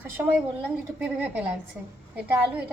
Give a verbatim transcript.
সময় বললাম যে একটু পেঁপে পেঁপে লাগছে, এটা আলু, এটা